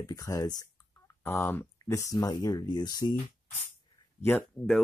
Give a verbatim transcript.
because um this is my ear. Do you see? Yep, those